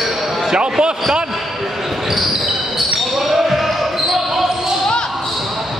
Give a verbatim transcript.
小波干。